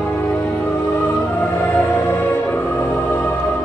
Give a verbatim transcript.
(no speech)